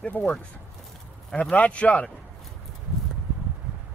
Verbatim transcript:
if it works. I have not shot it.